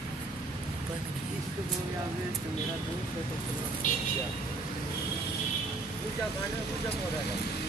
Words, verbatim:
मेरा दोस्त है तो पूजा पूजा पूजा